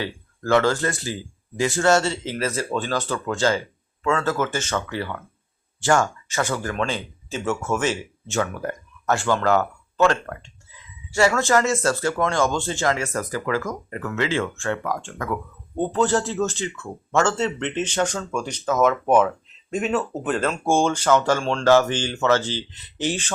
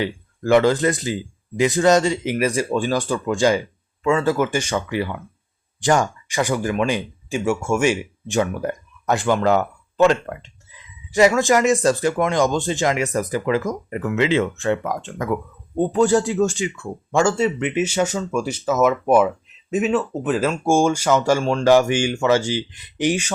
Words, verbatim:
Lord ওয়েসলেসলি ডেসুরাদের ইংরেজদের অধীনস্থ প্রজায় পরিণত করতে সক্রিয় হন, যা শাসকদের মনে তীব্র ক্ষোভের জন্ম দেয়। আসবো আমরা পরের পয়েন্ট। এখনও চ্যানেলটিকে সাবস্ক্রাইব করেনি, অবশ্যই চ্যানেলটিকে সাবস্ক্রাইব করে রেখো এরকম ভিডিও সবাই পাওয়ার জন্য। দেখো, উপজাতি গোষ্ঠীর ক্ষোভ। ভারতের ব্রিটিশ শাসন প্রতিষ্ঠা হওয়ার পর বিভিন্ন উপজাতি যেমন কোল, সাঁওতাল, মুন্ডা, ভিল, ফরাজি এই